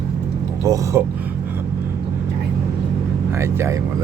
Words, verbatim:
โอ้โหหายใจหมด